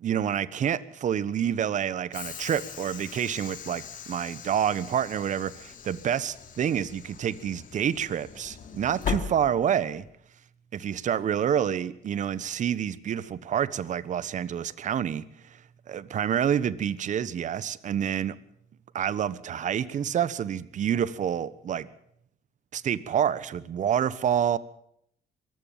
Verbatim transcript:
you know, when I can't fully leave L A like on a trip or a vacation with like my dog and partner or whatever, the best thing is you could take these day trips not too far away if you start real early, you know, and see these beautiful parts of like Los Angeles County, uh, primarily the beaches, yes. And then I love to hike and stuff. So these beautiful like state parks with waterfall